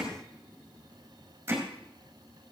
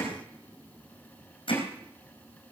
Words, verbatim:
(no speech)